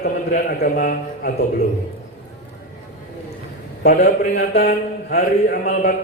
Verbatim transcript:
Kementerian Agama atau belum. Pada peringatan Hari Amal Bakti